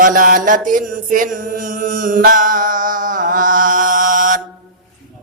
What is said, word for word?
ضلالة في النار